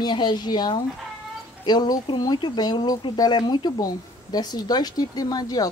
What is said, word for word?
Minha região, eu lucro muito bem, o lucro dela é muito bom, desses dois tipos de mandioca.